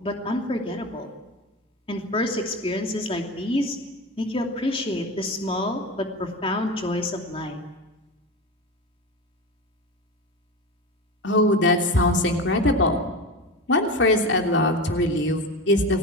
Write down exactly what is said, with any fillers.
but unforgettable. And first experiences like these make you appreciate the small but profound joys of life. Oh, that sounds incredible. One first I'd love to relive is the